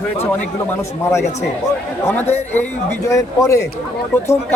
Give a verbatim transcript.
হয়েছে, অনেকগুলো মানুষ মারা গেছে। আমাদের এই বিজয়ের পরে প্রথম